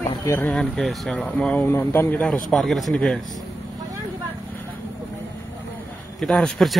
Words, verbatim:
Parkirnya nih guys, kalau mau nonton kita harus parkir sini guys. Kita harus berjalan.